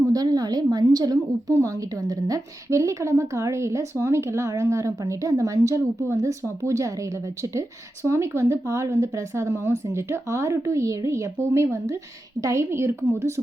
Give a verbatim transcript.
முதல் நாளே மஞ்சளும் உப்பும் வாங்கிட்டு வந்திருந்தேன். வெள்ளிக்கிழமை காலையில் சுவாமிக்கெல்லாம் அலங்காரம் பண்ணிவிட்டு அந்த மஞ்சள் உப்பு வந்து ஸ்வா பூஜை அறையில் வச்சுட்டு சுவாமிக்கு வந்து பால் வந்து பிரசாதமாகவும் செஞ்சுட்டு ஆறு டு ஏழு எப்போவுமே வந்து டைம் இருக்கும்போது